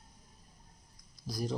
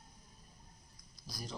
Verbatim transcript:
zero